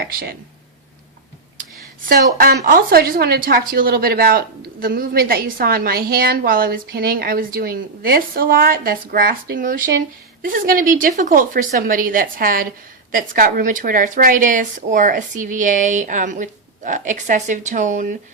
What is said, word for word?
section. So um, also I just wanted to talk to you a little bit about the movement that you saw in my hand while I was pinning. I was doing this a lot, that's grasping motion. This is going to be difficult for somebody that's had, that's got rheumatoid arthritis or a C V A um, with uh, excessive tone